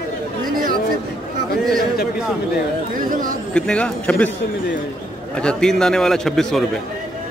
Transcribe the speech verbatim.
नहीं नहीं आपसे छब्बीस सौ मिलेगा। कितने का? छब्बीस सौ मिलेगा। अच्छा तीन दाने वाला छब्बीस सौ रुपये।